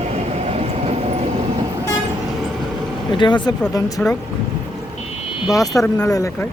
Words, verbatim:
এটা হচ্ছে প্রধান সড়ক বাস টার্মিনাল এলাকায়।